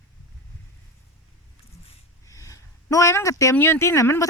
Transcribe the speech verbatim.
หน่วยมันก็เต็มยืนที่น่ะมันบ่